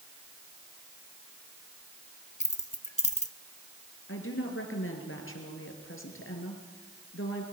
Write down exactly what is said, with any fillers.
I do not recommend matrimony at present to Emma, though I